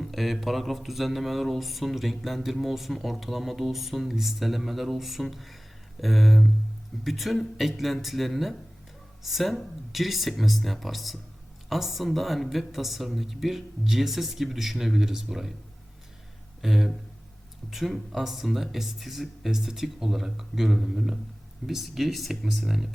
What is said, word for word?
e, paragraf düzenlemeler olsun, renklendirme olsun, ortalamada olsun, listelemeler olsun. E, bütün eklentilerini sen giriş sekmesine yaparsın. Aslında hani web tasarımındaki bir C S S gibi düşünebiliriz burayı. E, tüm aslında estetik, estetik olarak görünümünü biz giriş sekmesinden yapıyoruz.